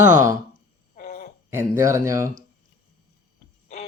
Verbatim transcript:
ആ എന്ത് പറഞ്ഞു?